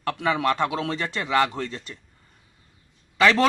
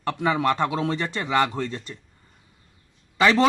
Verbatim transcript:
আপনার মাথা গরম হয়ে যাচ্ছে, রাগ হয়ে যাচ্ছে। তাই বল